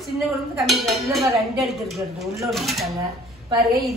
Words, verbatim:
சின்ன உடம்பு கம்மி ரெண்டு அடிச்சிருக்கிறது உள்ள ஒடிச்சிட்டாங்க பாருங்க.